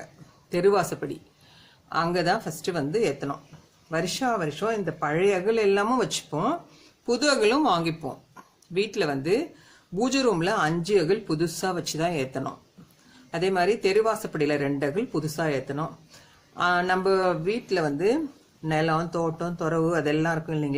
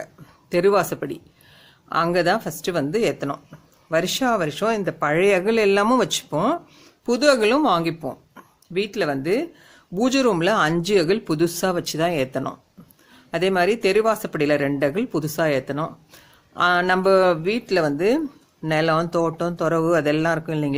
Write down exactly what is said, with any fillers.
தெருவாசப்படி அங்கே தான் ஃபஸ்ட்டு வந்து ஏற்றணும். வருஷா வருஷம் இந்த பழைய அகல் எல்லாமும் வச்சுப்போம், புது அகலும் வாங்கிப்போம். வீட்டில் வந்து பூஜை ரூமில் அஞ்சு அகல் புதுசாக வச்சு தான் ஏற்றணும். அதே மாதிரி தெருவாசப்படியில் ரெண்டு அகல் புதுசாக ஏற்றணும். நம்ம வீட்டில் வந்து நிலம், தோட்டம், துறவு அதெல்லாம் இருக்கும் இல்லைங்களா,